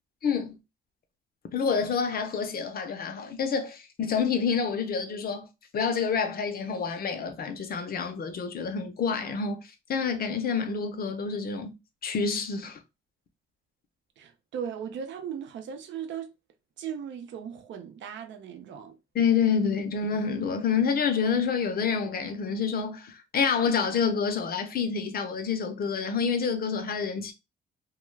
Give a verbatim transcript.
嗯。如果说还和谐的话就还好，但是你整体听着我就觉得就是说，不要这个 rap 它已经很完美了，反正就像这样子就觉得很怪，然后现在感觉现在蛮多歌都是这种趋势。对，我觉得他们好像是不是都进入一种混搭的那种。对对对，真的很多，可能他就是觉得说，有的人我感觉可能是说，哎呀，我找这个歌手来 feat 一下我的这首歌，然后因为这个歌手他的人气